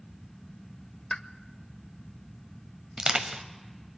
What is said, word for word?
(no speech)